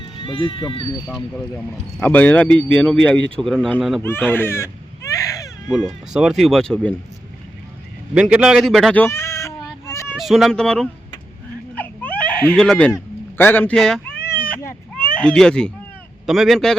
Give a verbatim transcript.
બધી જ કંપનીઓ કામ કરે છે હમણાં. આ બહેરા બી બહેનો બી આવી છે, છોકરા નાના નાના ભૂલકાઓ લઈને. બોલો, સવારથી ઊભા છો બેન? બેન કેટલા વાગ્યાથી બેઠા છો? શું નામ તમારું? મંજુલા બેન. કયા ગામથી આવ્યા? દુધિયાથી. તમે બેન કયા